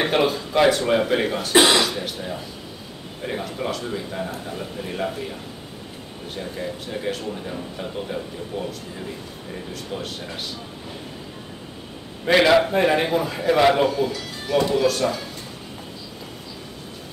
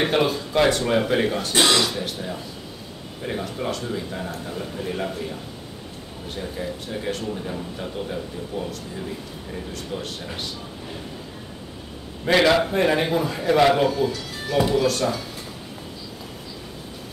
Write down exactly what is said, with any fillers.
Onnittelut Kaitsulle ja Pelikanssi pisteestä, ja Pelikanssi pelasi hyvin tänään tällä pelin läpi ja oli selkeä, selkeä suunnitelma, mitä toteutti ja puolusti hyvin, erityisesti toisessa erässä. Meillä, meillä niin kun eväät loppu, loppu tuossa